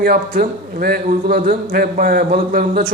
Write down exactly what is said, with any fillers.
yaptığım ve uyguladığım ve balıklarımda çok